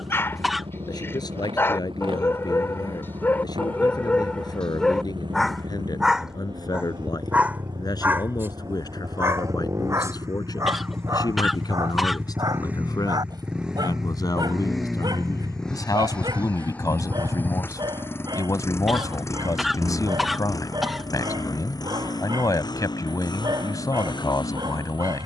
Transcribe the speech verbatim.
that she disliked the idea of being led, that she would infinitely prefer leading an independent and unfettered life, and that she almost wished her father might lose his fortune, that she might become an artist, like her friend, Mademoiselle Louise d'Armilly. This house was gloomy because it was remorseful. It was remorseful because it concealed a crime. Maximilian, I know I have kept you waiting. You saw the cause of my delay.